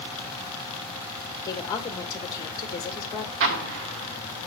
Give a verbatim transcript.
David often went to the camp to visit his brother.